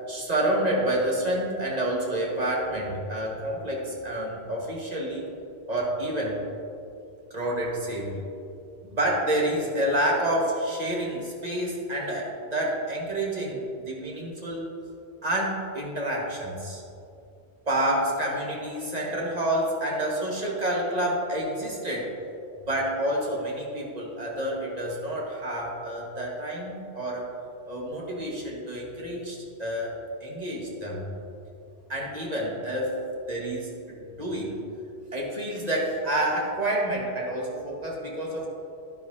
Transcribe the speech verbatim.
surrounded by the strength and also apartment, uh, complex and officially or even crowded safely. But there is a lack of sharing space and uh, that encouraging the meaningful and interactions. Parks, communities, central halls, and a social cul- club existed, but also many people other it does not have uh, the time or uh, motivation to encourage uh, engage them. And even if there is doing, it feels that uh, acquirement and also focus because of